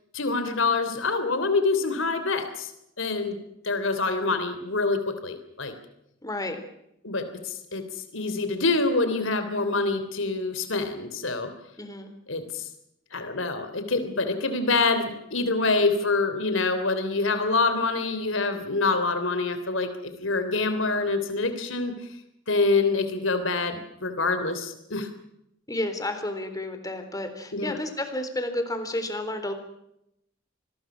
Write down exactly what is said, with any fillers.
two hundred dollars, "Oh, well, let me do some high bets." And there goes all your money really quickly. Like, Right. but it's it's easy to do when you have more money to spend. So Mhm. it's I don't know. It could, but it could be bad either way for, you know, whether you have a lot of money, you have not a lot of money. I feel like if you're a gambler and it's an addiction, then it could go bad regardless. Yes, I fully agree with that. But yeah, Yeah. this definitely has been a good conversation. I learned a